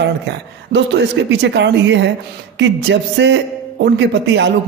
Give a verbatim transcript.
कारण क्या है दोस्तों? इसके पीछे कारण ये है कि जब से उनके पति आलोक